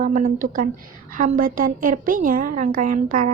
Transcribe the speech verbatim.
menentukan hambatan R P-nya, rangkaian para